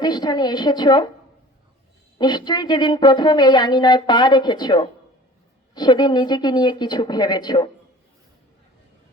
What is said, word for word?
প্রতিষ্ঠানে এসেছো, নিশ্চয়ই যেদিন প্রথম এই আঙিনায় পা রেখেছো সেদিন নিজেকে নিয়ে কিছু ভেবেছো।